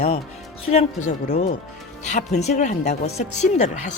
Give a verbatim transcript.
수량 부족으로 다 번식을 한다고 썩 힘들어 하시